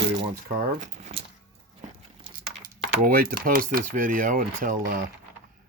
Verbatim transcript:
what he wants carved. We'll wait to post this video until uh,